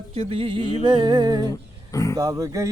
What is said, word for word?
ਨੱਚਦੀ ਵੇ ਦਬ ਗਈ